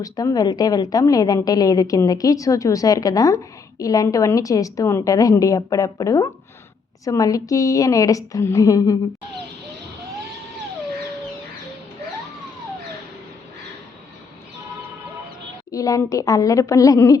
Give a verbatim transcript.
చూస్తాం, వెళ్తే వెళ్తాం లేదంటే లేదు కిందకి. సో చూసారు కదా, ఇలాంటివన్నీ చేస్తూ ఉంటుందండి అప్పుడప్పుడు. సో మళ్ళీకి అని ఏడుస్తుంది. ఇలాంటి అల్లరి పనులన్నీ